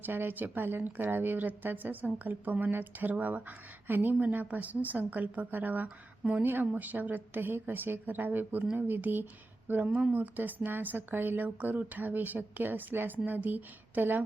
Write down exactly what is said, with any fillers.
आचार्याचे पालन करावे, व्रताचा संकल्प मनात ठरवावा आणि मनापासून संकल्प करावा. मौनी अमावस्या व्रत हे कसे करावे? पूर्ण विधी. ब्रह्ममुहूर्त स्नान. सकाळी लवकर उठावे. शक्य असल्यास नदी, तलाव